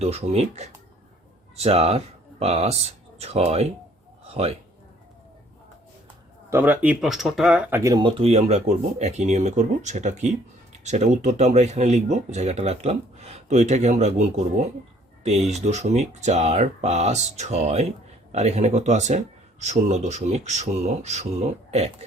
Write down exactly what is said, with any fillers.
দশমিক চার পাঁচ ছয় হয়। তো আমরা এই প্রশ্নটা আগের মতোই আমরা করব, একই নিয়মে করব। সেটা কি, সেটা উত্তরটা আমরা এখানে লিখব, জায়গাটা রাখলাম। তো এটাকে আমরা গুণ করব তেইশ দশমিক চার পাঁচ ছয়, আর এখানে কত আছে শূন্য দশমিক শূন্য শূন্য এক।